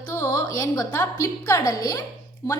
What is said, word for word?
ಏನು ಗೊತ್ತಾ, ಫ್ಲಿಪ್ಕಾರ್ಟಲ್ಲಿ